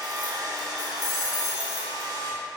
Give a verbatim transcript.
(no speech)